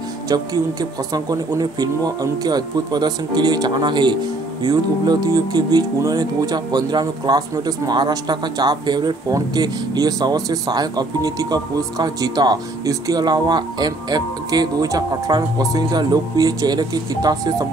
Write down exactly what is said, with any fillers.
जबकि उनके प्रशंसकों ने उन्हें फिल्म और उनके अद्भुत प्रदर्शन के लिए जाना है। विविध उपलब्धियों के बीच उन्होंने दो हज़ार पंद्रह में क्लासमेट्स महाराष्ट्र का चार फेवरेट फोन के लिए सर्वश्रेष्ठ सहायक अभिनेत्री का पुरस्कार जीता। इसके अलावा एम एफ के दो हज़ार अठारह में पसंदीदा लोकप्रिय चेहरे के खिताब से